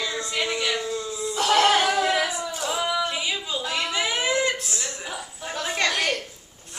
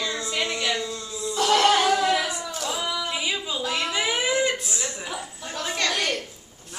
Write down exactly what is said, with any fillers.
Your hand again. Oh, yes. Oh. Can you believe it? What is it? Look at me.